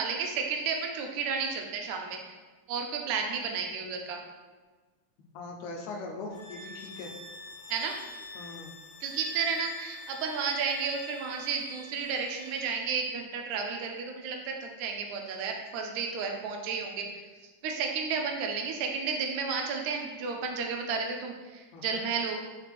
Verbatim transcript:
लेकिन second day अपन चौकीडाड़ी चलते हैं शाम में, और कोई प्लान नहीं बनाएंगे उधर का। हाँ तो ऐसा कर लो, ये भी ठीक है है ना, क्योंकि फिर है ना अपन वहाँ जाएंगे और फिर वहाँ से दूसरी डायरेक्शन में जाएंगे एक घंटा ट्रैवल करके, तो मुझे लगता है थक जाएंगे बहुत ज़्यादा यार। फर्स्ट डे तो है पहुँचे ही होंगे, फिर सेकंड डे अपन कर लेंगे। सेकंड डे दिन में वहाँ चलते हैं जो अपन जगह बता रहे थे तुम, जल महल हो